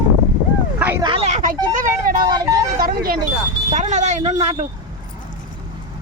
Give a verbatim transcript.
అవి రాలే కింద వేడి వేడ వాళ్ళకి తరుణ్ చేయండి తరుణ్ అదా ఎన్నో నాటు